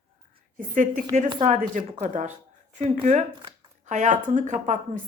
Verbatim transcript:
Hissettikleri sadece bu kadar. Çünkü hayatını kapatmış